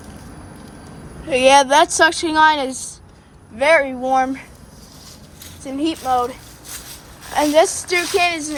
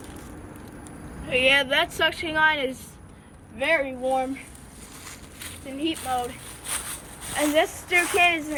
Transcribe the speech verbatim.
Yeah, that suction line is very warm. It's in heat mode. And this steer can is